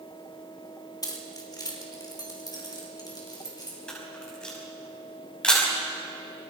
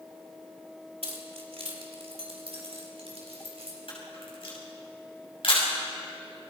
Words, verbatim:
(no speech)